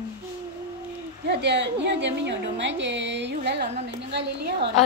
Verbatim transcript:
giờ giờ giờ giờ mới nhồi đồ máy về du lấy lon nó nữa những cái lý lý rồi